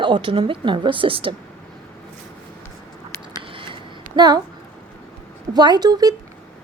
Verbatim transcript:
autonomic nervous system. Now, why do we